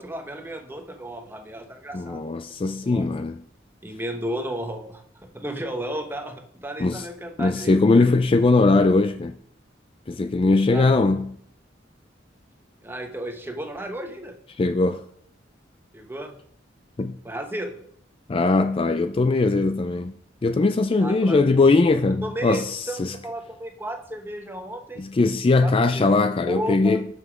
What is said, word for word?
Ela emendou também, ó, a Pamela tá engraçada. Nossa senhora. Emendou no, no violão, tá, não tá nem Não, sabendo cantar não sei como direito. ele foi- chegou no horário hoje, cara. Pensei que ele não ia chegar, Ah, não. ah, então, ele chegou no horário hoje ainda? Chegou. Chegou? Vai azedo. Ah, tá. Eu tomei azedo também. E eu tomei só Ah, cerveja, de tomei, boinha, cara. tomei, então, Nossa, você es- falar, tomei quatro cervejas ontem, esqueci a quatro caixa lá, cervejas cara. Eu boa. peguei,